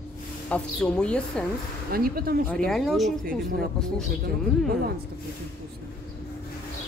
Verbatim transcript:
А в цьому є сенс. А не потому, что реально очень вкусно, послушайте. Баланс такой очень вкусный.